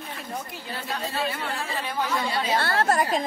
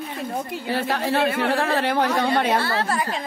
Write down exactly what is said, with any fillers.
No, que yo no, no, si nosotros no tenemos, estamos mareando. Ah, para que no.